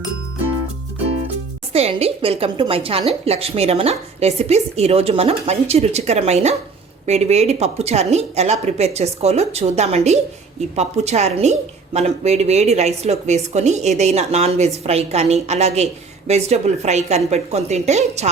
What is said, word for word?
నమస్తే అండి, welcome to my channel Lakshmi Ramana recipes. ఈరోజు మనం మంచి రుచికరమైన వేడి వేడి పప్పుచారుని ఎలా ప్రిపేర్ చేసుకోవాలో చూద్దామండి. ఈ పప్పుచారుని మనం వేడి వేడి రైస్లోకి వేసుకొని ఏదైనా నాన్ వెజ్ ఫ్రై కానీ అలాగే వెజిటబుల్ ఫ్రై కానీ పెట్టుకొని తింటే